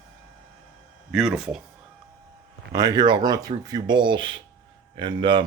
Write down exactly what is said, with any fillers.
Beautiful. All right, here I'll run it through a few balls and uh,